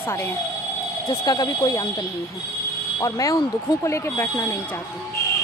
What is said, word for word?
सारे हैं जिसका कभी कोई अंत नहीं है, और मैं उन दुखों को लेकर बैठना नहीं चाहती।